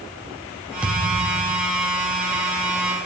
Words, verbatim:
(no speech)